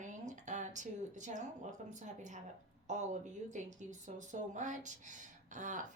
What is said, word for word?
Uh, to the channel. Welcome. So happy to have all of you. Thank you so so much uh,